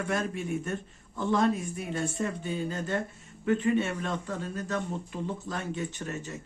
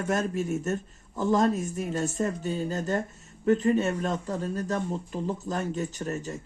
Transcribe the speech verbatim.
Ver biridir. Allah'ın izniyle sevdiğine de bütün evlatlarını da mutlulukla geçirecek.